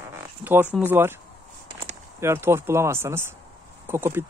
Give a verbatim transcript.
Torfumuz var. Eğer torf bulamazsanız kokopit